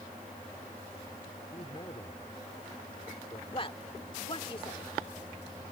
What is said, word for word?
Well, what is that?